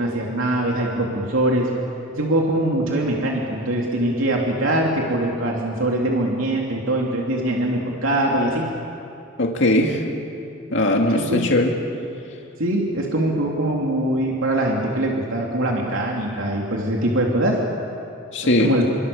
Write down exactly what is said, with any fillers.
hacer naves, hay propulsores. Es un juego como mucho de mecánica, entonces tienen que aplicar, que colocar sensores de movimiento y todo, entonces diseñan el mejor carro y así. Ok. Ah, no, está chévere. Sí, es como un juego como muy para la gente que le gusta como la mecánica y pues ese tipo de cosas. Es como Sí. el